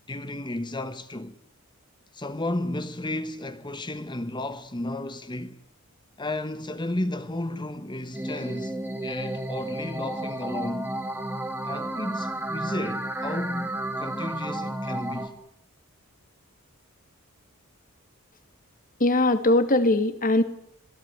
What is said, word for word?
during exams too. Someone misreads a question and laughs nervously, and suddenly the whole room is tense, yet oddly laughing alone. And it's bizarre how contagious it can be. Yeah, totally. And